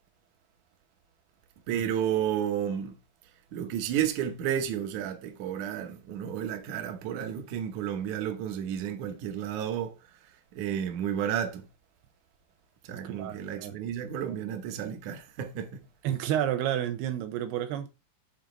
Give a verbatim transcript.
Pero lo que sí es que el precio, o sea, te cobran un ojo de la cara por algo que en Colombia lo conseguís en cualquier lado eh, muy barato. O sea, como que Claro, la claro. experiencia colombiana te sale cara. Claro, claro, entiendo. Pero por ejemplo,